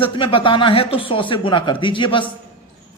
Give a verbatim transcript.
में बताना है तो सौ से गुना कर दीजिए बस।